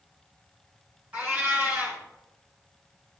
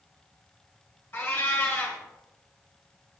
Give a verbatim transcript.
(no speech)